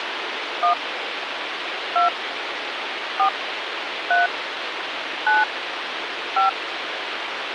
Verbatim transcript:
(no speech)